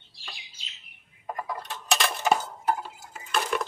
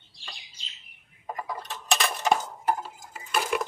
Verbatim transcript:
(no speech)